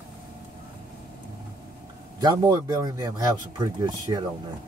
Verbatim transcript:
John Boy and Billy and them have some pretty good shit on there.